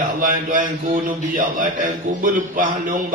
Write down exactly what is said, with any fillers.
Allah yang Tuhan ku, Nabi Allah yang ku berlupa long